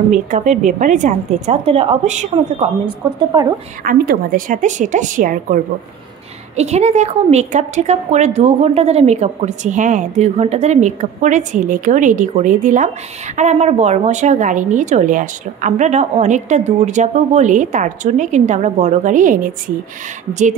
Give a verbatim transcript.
মেকআপের ব্যাপারে জানতে চাও তাহলে অবশ্যই আমাকে কমেন্টস করতে পারো, আমি তোমাদের সাথে সেটা শেয়ার করব। এখানে দেখো মেকআপ টেকআপ করে দু ঘন্টা ধরে মেকআপ করেছি। হ্যাঁ, দুই ঘন্টা ধরে মেকআপ করে ছেলেকেও রেডি করে দিলাম, আর আমার বড়মশাও গাড়ি নিয়ে চলে আসলো। আমরা না অনেকটা দূর যাবো বলে তার জন্যে কিন্তু আমরা বড় গাড়ি এনেছি। যেতে